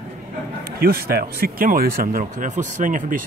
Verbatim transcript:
Just det, cykeln var ju sönder också. Jag får svänga förbi